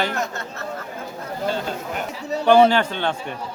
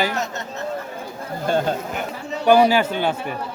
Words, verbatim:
Common নিয়ে আসছিলেন আজকে?